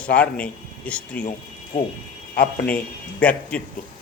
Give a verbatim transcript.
संसार ने स्त्रियों को अपने व्यक्तित्व